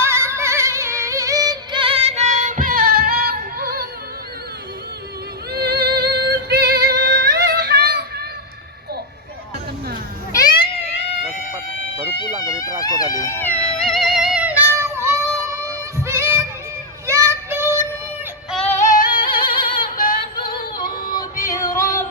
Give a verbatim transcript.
Baru pulang dari trako tadi.